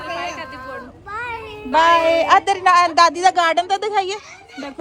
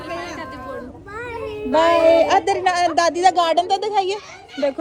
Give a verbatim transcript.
Bye. ਆ ਤੇਰੇ ਨਾਲ ਦਾਦੀ ਦਾ ਗਾਰਡਨ ਤਾਂ ਦਿਖਾਈਏ। ਦੇਖੋ